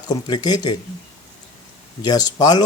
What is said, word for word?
complicated. Just follow